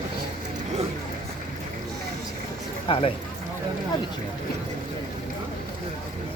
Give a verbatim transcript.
Ah, lei? Ah, vicino.